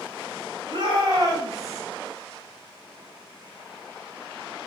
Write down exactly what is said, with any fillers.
(no speech)